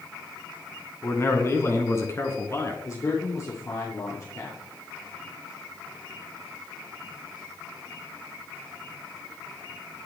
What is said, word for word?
Ordinarily, Elaine was a careful buyer. His Virgin was a fine, large cat.